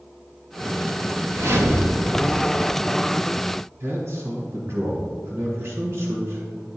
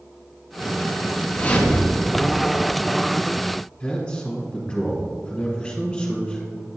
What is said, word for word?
Add salt and draw, and after some search,